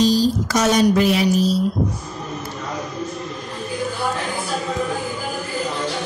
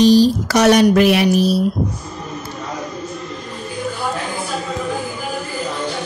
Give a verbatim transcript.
காளான் பிரியாணி.